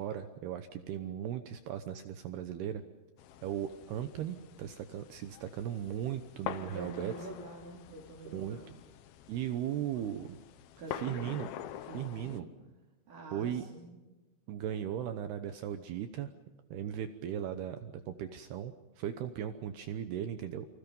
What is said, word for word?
Agora, eu acho que tem muito espaço na seleção brasileira. É o Antony, tá destacando, se destacando muito no Real Betis. Muito. E o Firmino, Firmino foi, ganhou lá na Arábia Saudita, M V P lá da, da competição. Foi campeão com o time dele, entendeu?